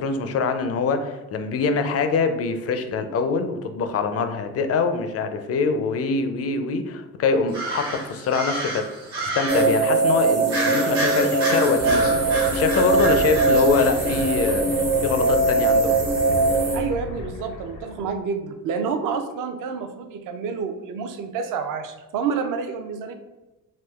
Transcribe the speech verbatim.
برونز مشهور عنه ان هو لما بيجي يعمل حاجه بيفرش لها الاول وتطبخ على نار هادئه ومش عارف ايه وي وي وي وكي يقوم حاطط في الصراع نفسه تستمتع بيه. يعني حاسس ان هو كروت. شايف ده برضه ولا شايف اللي هو لا في في غلطات تانية عندهم؟ ايوه يا ابني بالظبط، انا متفق معاك جدا، لان هم اصلا كان المفروض يكملوا لموسم تاسع وعاشر، فهم لما لقيوا الميزانيه